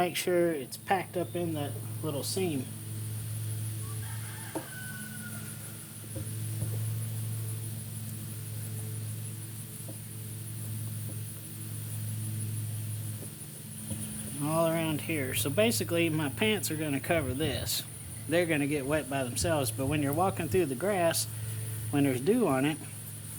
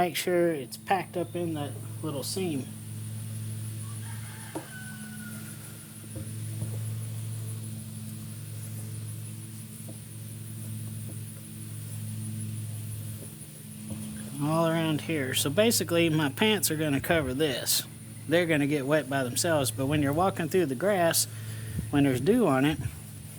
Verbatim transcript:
Make sure it's packed up in that little seam. All around here. So basically my pants are going to cover this. They're going to get wet by themselves, but when you're walking through the grass, when there's dew on it,